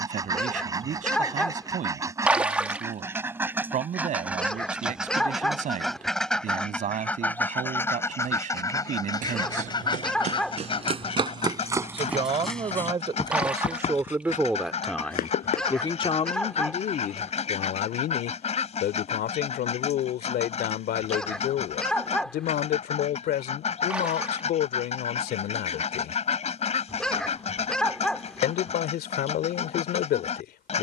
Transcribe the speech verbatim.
Federation reached the highest point of glory. From the day on which the expedition sailed, the anxiety of the whole Dutch nation had been intense. Sir John arrived at the castle shortly before that time, looking charming indeed, while Irene, though departing from the rules laid down by Lady Dilworth, demanded from all present remarks bordering on similarity. Ended by his family and his nobility.